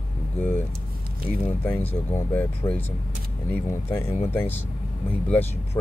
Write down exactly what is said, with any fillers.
You're good. Even when things are going bad, praise him. And even when th and when things when he bless you, praise